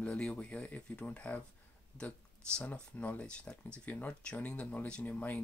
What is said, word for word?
Similarly over here, if you don't have the sun of knowledge, that means if you're not churning the knowledge in your mind,